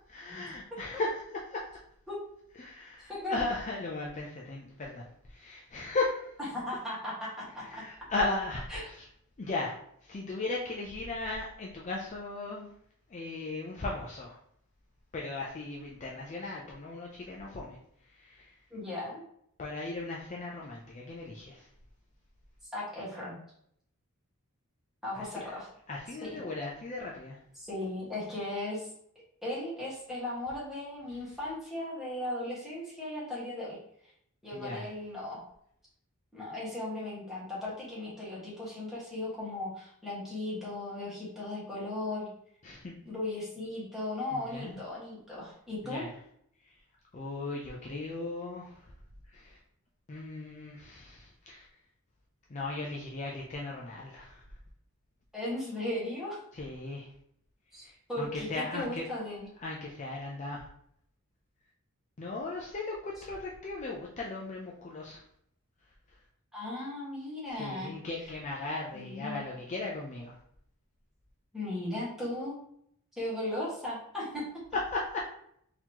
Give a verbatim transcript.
Ah, lo mal pensé, ten- perdón. Ah, ya, si tuvieras que elegir a, en tu caso, eh, un famoso, pero así internacional, pues no uno chileno fome, Ya, para ir a una cena romántica, ¿quién eliges? Zac Efron. Ojos Así, cerrados. así de Sí, segura, así de rápida. sí, es que es, él es el amor de mi infancia, de adolescencia y hasta el día de hoy. Yo con Ya, él no, no, ese hombre me encanta. Aparte que mi estereotipo siempre ha sido como blanquito, de ojitos de color, rubiecito, no, ya, bonito, bonito. ¿Y tú? ya. Uy, yo creo... mm, no, yo elegiría a Cristiano Ronaldo. ¿En serio? Sí, ¿Por aunque qué? ¿Qué sea, te aunque, gusta de él? aunque sea agrandado. No, no sé, lo encuentro atractivo, me gusta el hombre musculoso. Ah, mira, Sí, que, que me agarre y haga lo mira, que quiera conmigo. mira tú, qué golosa.